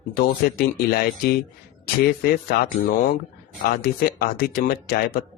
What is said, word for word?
दो से तीन इलायची, छः से सात लौंग, आधी से आधी चम्मच चाय पत्ती,